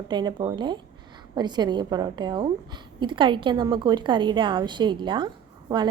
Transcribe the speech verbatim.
പൊറോട്ടേനെ പോലെ ഒരു ചെറിയ പൊറോട്ടയാവും. ഇത് കഴിക്കാൻ നമുക്ക് ഒരു കറിയുടെ ആവശ്യമില്ല.